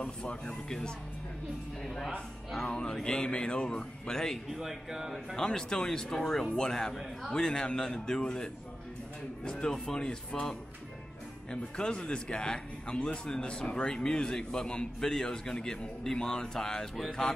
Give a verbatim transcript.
motherfucker because I don't know, the game ain't over. But hey, I'm just telling you a story of what happened. We didn't have nothing to do with it. It's still funny as fuck. And because of this guy, I'm listening to some great music, but my video is going to get demonetized with a copy.